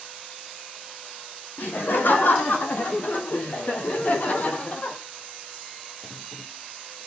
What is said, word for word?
(no speech)